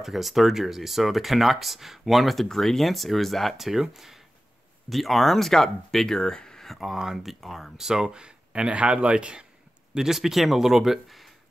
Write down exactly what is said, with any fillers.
Africa's third jersey. So the Canucks one with the gradients, it was that too. The arms got bigger on the arm. So, and it had like, they just became a little bit